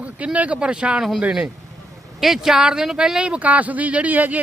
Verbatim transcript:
ਕਿੰਨੇ ਕੁ ਪਰੇਸ਼ਾਨ ਹੁੰਦੇ ਨੇ। ਇਹ ਚਾਰ ਦਿਨ ਪਹਿਲਾਂ ਹੀ ਵਿਕਾਸ ਦੀ ਜਿਹੜੀ ਹੈਗੀ